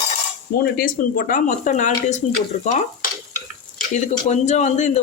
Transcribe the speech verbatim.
மூணு டீஸ்பூன் போட்டால் மொத்தம் நாலு டீஸ்பூன் போட்டிருக்கோம். இதுக்கு கொஞ்சம் வந்து இந்த